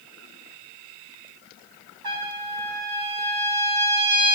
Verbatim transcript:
(no speech)